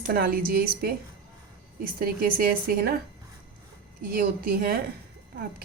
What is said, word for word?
बना लीजिए इस पे। इस तरीके से ऐसे है ना, ये होती हैं आपकी